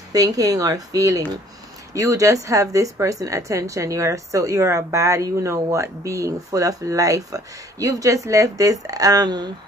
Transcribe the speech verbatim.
thinking or feeling. You just have this person attention. You are so you're a bad, you know what, being full of life. You've just left this um